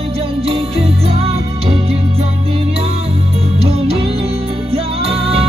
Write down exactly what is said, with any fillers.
Janji kita mungkin takdir yang meminta.